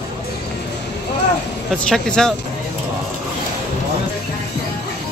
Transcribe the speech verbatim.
Let's check this out.